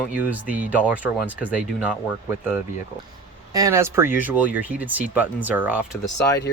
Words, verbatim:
Don't use the dollar store ones because they do not work with the vehicle. And as per usual, your heated seat buttons are off to the side here.